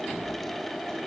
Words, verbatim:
(no speech)